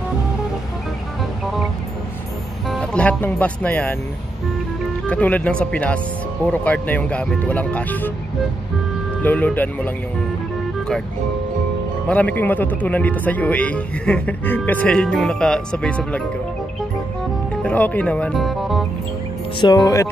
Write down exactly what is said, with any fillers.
At lahat ng bus na yan, katulad ng sa Pinas, puro card na yung gamit, walang cash. Loloadan mo lang yung card mo. Marami kong matututunan dito sa U A kasi yun yung nakasabay sa vlog ko. Pero okay naman. So, ito